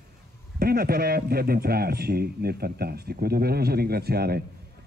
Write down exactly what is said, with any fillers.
Prima però di addentrarci nel fantastico è doveroso ringraziare